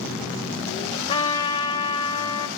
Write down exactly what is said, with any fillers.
(no speech)